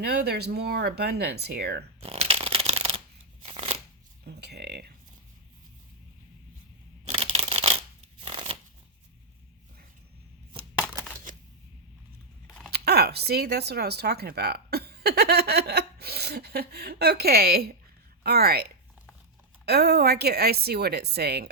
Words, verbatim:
No, there's more abundance here. Okay. Oh, see, that's what I was talking about. Okay. All right. Oh, I get, I see what it's saying.